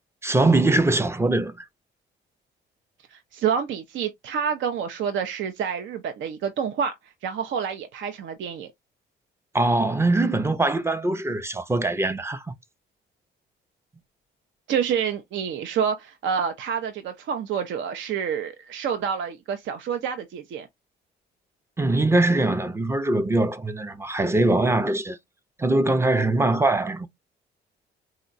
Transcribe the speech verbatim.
死亡笔记》是个小说对吧？死亡笔记》他跟我说的是在日本的一个动画，然后后来也拍成了电影。哦，那日本动画一般都是小说改编的。就是你说，呃，他的这个创作者是受到了一个小说家的借鉴。嗯，应该是这样的。比如说日本比较出名的什么《海贼王》呀这些，它都是刚开始是漫画呀这种。